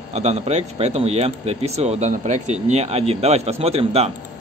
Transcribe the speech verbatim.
о данном проекте, поэтому я записываю о данном проекте не один. Давайте посмотрим, да.